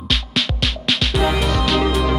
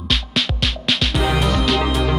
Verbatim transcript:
(no speech)